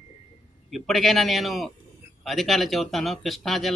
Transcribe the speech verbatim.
ఇప్పటికైనా నేను అధికారులు చెబుతాను, కృష్ణా జిల్లా